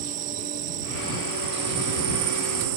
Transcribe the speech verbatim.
(no speech)